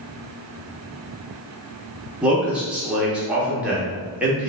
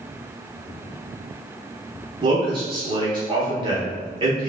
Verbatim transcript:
Locusts' legs often deaden, impede